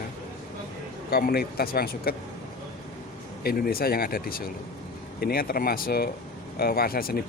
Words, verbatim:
komunitas Wang Suket Indonesia yang ada di Solo. Ini kan termasuk uh, warisan seni